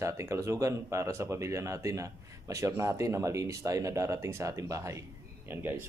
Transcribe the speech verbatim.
sa ating kalusugan, para sa pamilya natin, na ma-sure natin na malinis tayo na darating sa ating bahay. Yan guys.